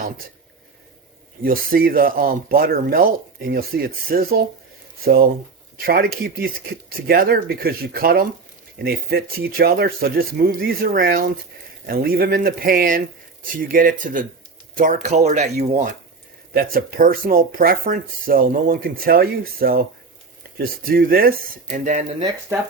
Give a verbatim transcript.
You'll see the um, butter melt and you'll see it sizzle. So try to keep these together because you cut them and they fit to each other. So just move these around and leave them in the pan till you get it to the dark color that you want. That's a personal preference, so no one can tell you. So just do this, and then the next step